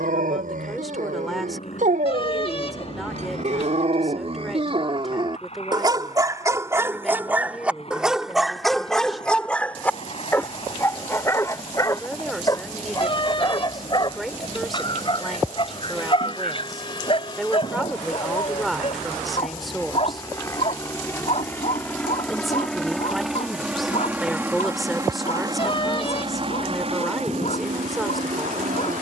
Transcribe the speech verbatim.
Along the coast toward Alaska, the Indians had not yet come into so direct contact with the white man and remained not nearly in primitive condition. Although there are so many different tribes, a great diversity of language throughout the West, they were probably all derived from the same source. And simply like numbers, they are full of sudden starts and pauses, and their variety is inexhaustible.